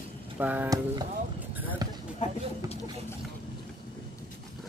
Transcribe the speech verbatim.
Và